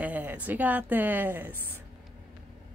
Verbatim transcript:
is. We got this.